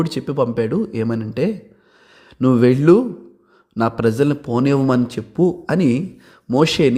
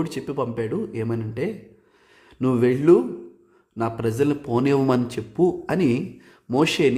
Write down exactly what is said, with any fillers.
చెప్పి పంపాడు. ఏమనంటే, నువ్వు వెళ్ళు, నా ప్రజల్ని పోనివ్వమని చెప్పు అని మోషేని